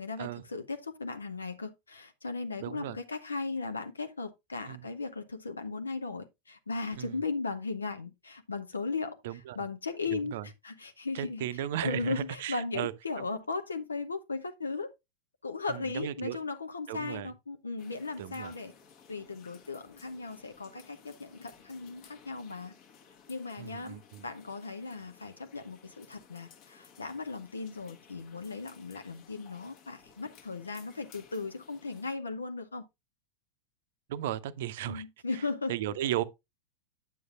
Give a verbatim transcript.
Người ta phải Ờ. thực sự tiếp xúc với bạn hàng ngày cơ. Cho nên đấy cũng Đúng là một rồi. cái cách hay là bạn kết hợp cả Ừm. cái việc là thực sự bạn muốn thay đổi và chứng Ừm. minh bằng hình ảnh, bằng số liệu, Đúng rồi, bằng đúng check-in. rồi, check-in, đúng rồi. Ừ, và, kiểu Ừ. kiểu, ờ, post trên Facebook với các thứ, cũng hợp Ừm, giống như, lý. Nói kiểu chung nó cũng không đúng sai, rồi, nó cũng ừm, miễn làm đúng rồi. sao để tùy từng đối tượng khác nhau sẽ có cái cách tiếp nhận thật khác khác nhau mà. Nhưng mà Ừm, nhá, ừm, ừm. bạn có thấy là phải chấp nhận một cái sự thật là đã mất lòng tin rồi thì muốn lấy lọng lại lòng tin nó phải mất thời gian, nó phải từ từ chứ không thể ngay và luôn được không? Đúng rồi, tất nhiên rồi. Ừm. Thí dụ thí dụ